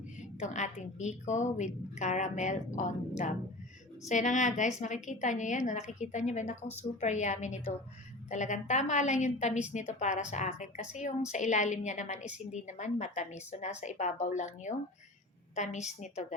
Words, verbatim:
itong ating biko with caramel on top. So, yun na nga guys, makikita nyo yan. No? Nakikita nyo ba? Naku, super yummy nito. Talagang tama lang yung tamis nito para sa akin. Kasi yung sa ilalim niya naman is hindi naman matamis. So, nasa ibabaw lang yung tamis nito guys.